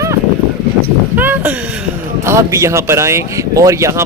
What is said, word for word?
आप भी यहाँ पर आएँ और यहाँ